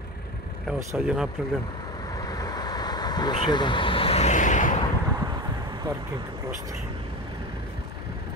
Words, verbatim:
Evo sad je napravljen još jedan parking prostor.